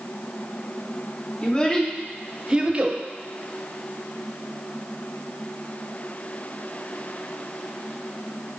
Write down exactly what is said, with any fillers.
You ready? Here we go.